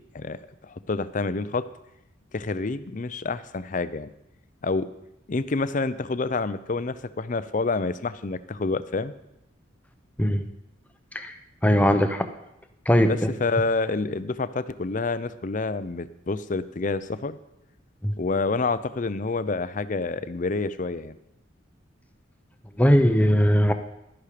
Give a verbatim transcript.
يعني تحطها تحتها مليون خط كخريج مش احسن حاجه يعني. او يمكن مثلا تاخد وقت على ما تكون نفسك، واحنا في وضع ما يسمحش انك تاخد وقت، فاهم؟ مم. ايوه عندك حق. طيب. بس فالدفعه بتاعتي كلها، الناس كلها بتبص لاتجاه السفر، و... وانا اعتقد ان هو بقى حاجه اجباريه شويه يعني. والله